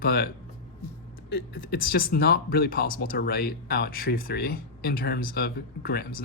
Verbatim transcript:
but it, it's just not really possible to write out Shreve three in terms of Grimm's.